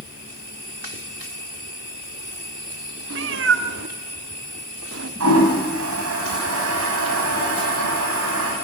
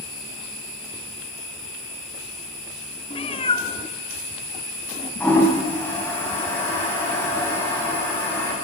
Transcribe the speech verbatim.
(no speech)